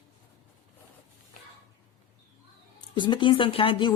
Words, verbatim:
इसमें तीन संख्याएं दी